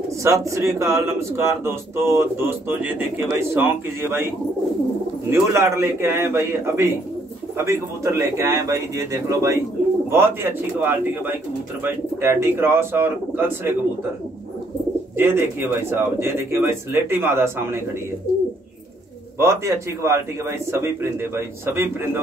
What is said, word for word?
सत श्री अकाल, नमस्कार दोस्तों दोस्तों ये देखिए भाई, सौंग कीजिए भाई, न्यू लाट लेके आए हैं भाई, अभी अभी कबूतर लेके आए हैं भाई। ये देख लो भाई, बहुत ही अच्छी क्वालिटी के भाई कबूतर भाई, टैडी क्रॉस और कलसरे कबूतर। ये देखिए भाई साहब, ये देखिए भाई, स्लेटी मादा सामने खड़ी है, बहुत ही अच्छी क्वालिटी के भाई सभी परिंदे भाई, सभी परिंदों